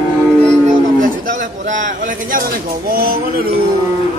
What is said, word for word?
Sudah oleh kurang, oleh kenyal oleh gowong ngono lho.